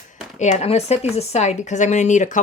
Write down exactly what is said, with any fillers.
And I'm going to set these aside because I'm going to need a couple